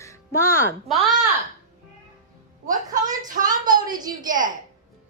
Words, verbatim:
Mom. Mom! What color Tombow did you get?